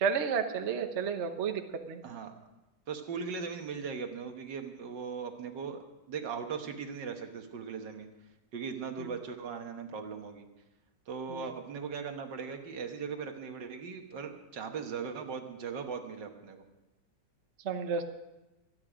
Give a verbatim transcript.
चलेगा चलेगा चलेगा, कोई दिक्कत नहीं। हाँ, तो स्कूल के लिए जमीन मिल जाएगी अपने को, क्योंकि अब वो अपने को, देख आउट ऑफ सिटी तो नहीं रख सकते स्कूल के लिए जमीन, क्योंकि इतना दूर हम्म बच्चों को आने जाने में प्रॉब्लम होगी। तो हम्म अपने को क्या करना पड़ेगा कि ऐसी जगह पे रखनी पड़ेगी पर जहाँ पे जगह बहुत जगह बहुत मिले अपने को। समझा।